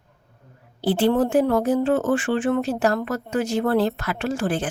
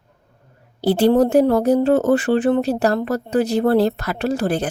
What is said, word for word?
ইতিমধ্যে নগেন্দ্র ও সূর্যমুখীর দাম্পত্য জীবনে ফাটল ধরে গেছে।